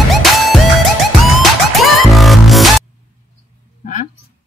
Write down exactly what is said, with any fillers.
Hả?